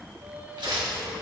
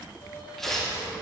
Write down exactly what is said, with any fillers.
(no speech)